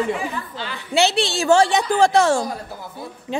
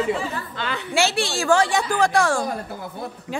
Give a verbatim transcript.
Neidy, ¿y vos ya estuvo todo? Ya